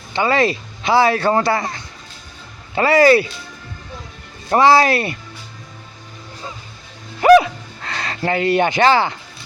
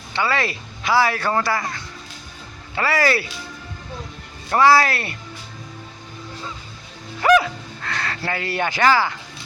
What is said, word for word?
Talay, hai, ¿cómo está? Talay, ¿cómo hay? Nahiya siya.